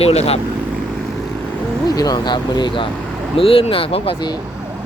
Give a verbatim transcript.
เร็วเลยครับพี่น้องครับวันนี้ก็มื้อน่ะผมก็สิ